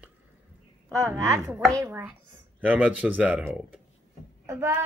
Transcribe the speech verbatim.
Oh, that's mm. way less. How much does that hold? About